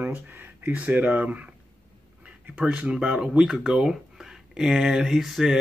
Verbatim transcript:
He said um, he purchased them about a week ago, and he said